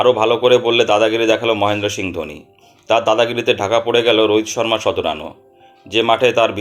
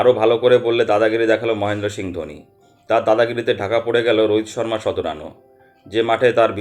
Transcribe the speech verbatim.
আরও ভালো করে বললে দাদাগিরি দেখালো মহেন্দ্র সিং ধোনি। তার দাদাগিরিতে ঢাকা পড়ে গেল রোহিত শর্মার শতরানও। যে মাঠে তার